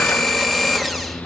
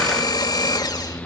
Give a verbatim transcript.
(no speech)